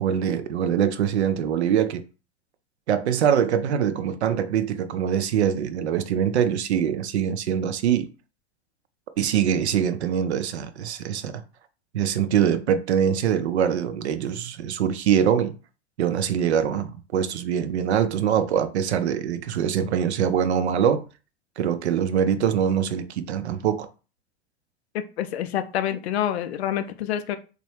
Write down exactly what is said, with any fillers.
o el, de, o el del expresidente de Bolivia, que, que a pesar de que a pesar de como tanta crítica, como decías, de, de la vestimenta, ellos siguen, siguen siendo así y siguen, y siguen teniendo esa, esa, esa- ese sentido de pertenencia del lugar de donde ellos eh, surgieron y, y aún así llegaron a puestos bien, bien altos, ¿no? A, a pesar de, de que su desempeño sea bueno o malo, creo que los méritos no, no se le quitan tampoco. Eh, pues, exactamente, no, eh, realmente tú sabes que